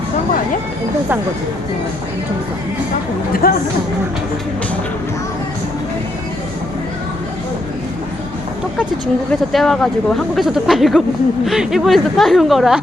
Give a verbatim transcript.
싼 거 아니야? 엄청 싼 거지. 엄청 싼. 싸고. 똑같이 중국에서 떼와가지고 한국에서도 팔고 일본에서도 파는 거라.